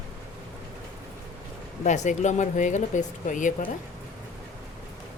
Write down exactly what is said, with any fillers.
ব্যাস এগুলো আমার হয়ে গেল পেস্ট ইয়ে করা।